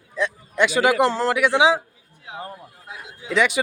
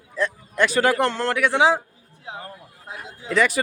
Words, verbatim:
একশো টাকা কম মামা, ঠিক আছে না? এটা একশো